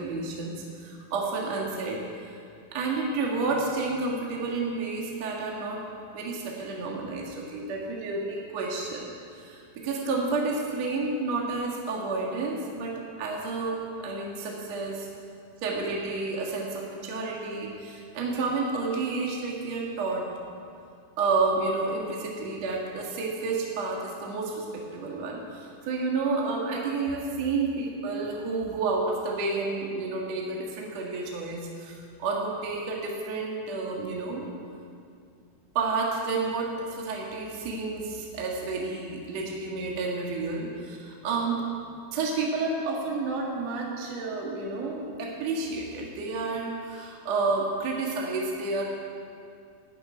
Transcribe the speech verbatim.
expectations, often unsaid, and it rewards staying comfortable in ways that are not very subtle and normalized. Okay, that will really question, because comfort is framed not as avoidance but as a, I mean, success, stability, a sense of maturity, and from an early age, like we are taught, uh, you know, implicitly that the safest path is the most respectable one. So, you know, um, I think you have seen people who go out of the way and, you know, take a different career choice, or who take a different, uh, you know, path than what society seems as very legitimate and real. Um, such people are often not much, uh, you know, appreciated. They are uh, criticized. They are